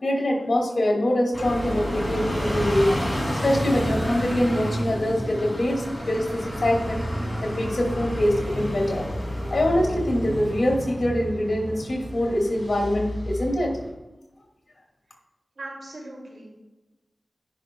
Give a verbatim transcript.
create an atmosphere no restaurant can replicate in any way, especially when you're hungry and watching others get their plates, builds this excitement that makes the food taste even better. I honestly think that the real secret ingredient in street food is environment, isn't it? Absolutely.